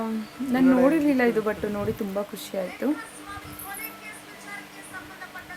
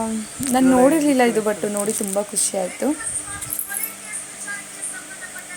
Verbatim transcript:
ನಾನು ನೋಡಿರಲಿಲ್ಲ ಇದು, ಬಟ್ ನೋಡಿ ತುಂಬ ಖುಷಿ ಆಯಿತು.